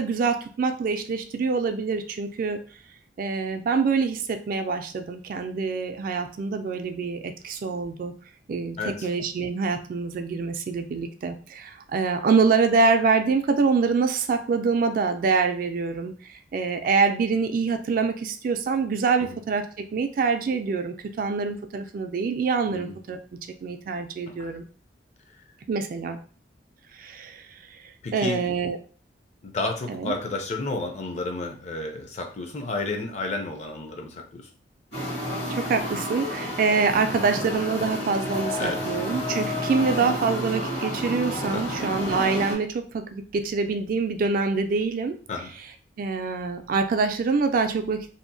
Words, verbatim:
güzel tutmakla eşleştiriyor olabilir. Çünkü, eee, ben böyle hissetmeye başladım. Kendi hayatımda böyle bir etkisi oldu, eee, Evet. teknolojinin hayatımıza girmesiyle birlikte. Eee, anılara değer verdiğim kadar onları nasıl sakladığıma da değer veriyorum. Eee, eğer birini iyi hatırlamak istiyorsam güzel Hı bir hı. fotoğraf çekmeyi tercih ediyorum. Kötü anların fotoğrafını değil, iyi Hı anların hı. fotoğrafını çekmeyi tercih ediyorum mesela. Peki, Eee daha çok Evet. arkadaşlarınla olan anıları mı, eee, saklıyorsun, ailenin ailenle olan anıları mı saklıyorsun? Çok haklısın. Eee, arkadaşlarımla daha fazla anı Evet. saklıyorum. Çünkü kimle daha fazla vakit geçiriyorsam, Süper. şu anda ailemle çok vakit geçirebildiğim bir dönemde değilim. Hı hı. Eee, arkadaşlarımla daha çok vakit